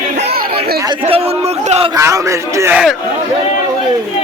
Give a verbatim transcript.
আজকে উন্মুক্ত খাও মিষ্টি।